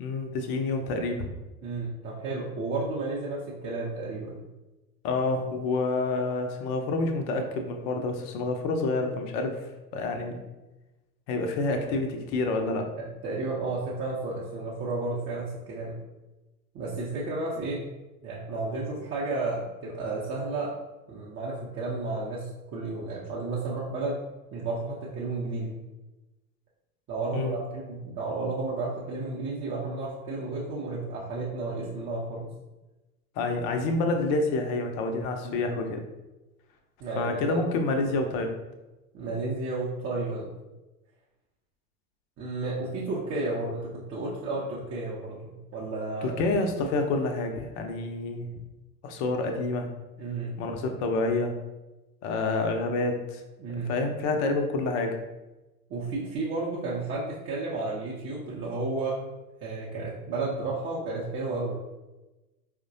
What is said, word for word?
مم، تسعين يوم تقريبا. امم طب حلو، وبرضه ماليزيا نفس الكلام تقريبا. اه، وسنغافورة مش متأكد من الحوار ده، بس سنغافورة صغيرة فمش عارف يعني هيبقى فيها اكتيفيتي كتيرة ولا لأ. تقريبا اه س- فعلا س- سنغافورة برضه فيها نفس الكلام. بس الفكرة بقى في ايه؟ يعني احنا عاوزين نشوف حاجة تبقى سهلة معانا في الكلام مع الناس كل يوم. يعني مش عايزين مثلا نروح بلد مش بيعرفوا حتى يتكلموا انجليزي. لو ولا هم مم. بيعرفوا لو ولا هم بيعرفوا يتكلموا انجليزي يبقى احنا بنعرف نتكلم لغتهم، ونبقى حالتنا ناقص منها خالص. عاي- عايزين بلد اللي هي سياحية متعودين على السياح وكده. يعني فكده بلد. ممكن ماليزيا وتايلاند. ماليزيا وتايلاند. م- وفي تركيا برضه، انت كنت قلت في الاول تركيا برضه ولا؟ تركيا يا اسطى فيها كل حاجة يعني، آثار قديمة، امم مناظر طبيعية، آه غابات، امم فاهم، فيها تقريبا كل حاجة. وفي في برضه كان حد اتكلم على اليوتيوب اللي هو آه كانت بلد راحة وكانت حلوة قوي.